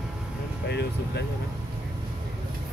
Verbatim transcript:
ไปเร็วสุดแล้วใช่ไหม